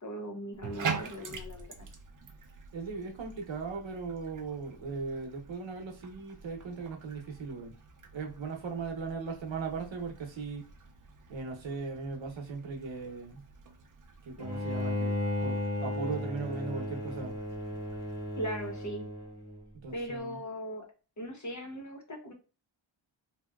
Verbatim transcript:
todo muy es, es complicado, pero eh, después de una vez lo sí te das cuenta que no es tan difícil, güey. Es buena forma de planear la semana aparte porque así, eh, no sé, a mí me pasa siempre que, que como se llama, que por apuro termino comiendo cualquier cosa. Claro, sí. Entonces, pero, no sé, a mí me gusta comer